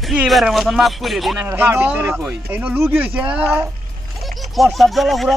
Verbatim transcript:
কি এবারে মতন মাফ করে দিন হাড়ি ধরে কই এইনো লুগি হইছে প্রস্তাব দলা পুরা